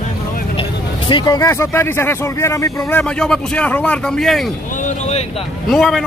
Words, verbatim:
Si con esos tenis se resolviera mi problema, yo me pusiera a robar también. nueve noventa.